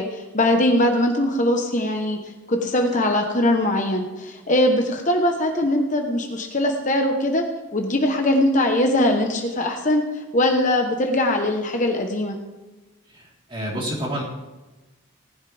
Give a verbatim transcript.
بعدين بعد ما أنت ما خلاص يعني كنت ثابت على قرار معيّن، آآ بتختار بقى ساعتها إن أنت مش مشكلة السعر وكده وتجيب الحاجة اللي أنت عايزها اللي أنت شايفها أحسن، والّا بترجع للحاجة القديمة؟ آآ بُصّي طبعًا